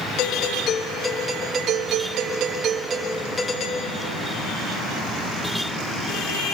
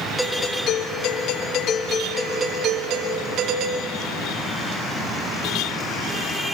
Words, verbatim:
(no speech)